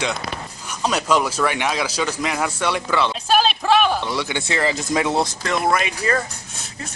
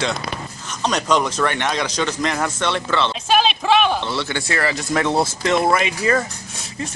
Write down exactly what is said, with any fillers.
Uh, I'm at Publix right now. I gotta show this man how to sell a product. I sell a product. Look at this here. I just made a little spill right here. You